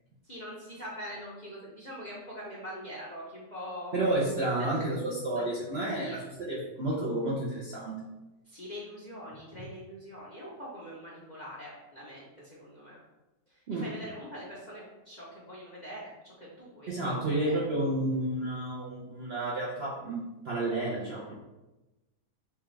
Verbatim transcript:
Sì, non si sa bene Tokyo cosa diciamo che è un po' cambia bandiera Tokyo, un Però è po' strana anche la sua storia, secondo me la sua storia è molto, molto interessante. sì, le illusioni, crei le illusioni, è un po' come manipolare la mente, secondo me. Gli fai Mm. vedere comunque alle persone ciò che vogliono vedere, ciò che tu vuoi Esatto, fargli è vedere. proprio un- una realtà mm, parallela, diciamo.